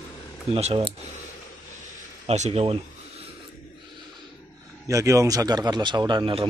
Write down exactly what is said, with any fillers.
no se ven. Así que bueno. Y aquí vamos a cargarlas ahora en el remolque.